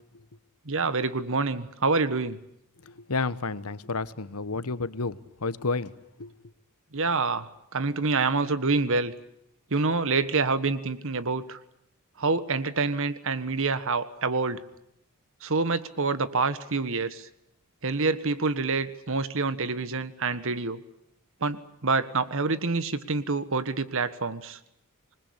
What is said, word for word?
Yeah, very good morning. How are you doing? Yeah, I'm fine. Thanks for asking. Uh, what you about you? How is going? Yeah, coming to me, I am also doing well. You know, lately I have been thinking about how entertainment and media have evolved so much over the past few years. Earlier, people relied mostly on television and radio, but, but now everything is shifting to O T T platforms.